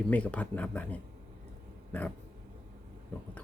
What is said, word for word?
เมฆพัฒน์นะครับนะนี่นะครับ